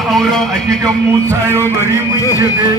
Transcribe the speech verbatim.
aura a gidan Musa yau bari mun shige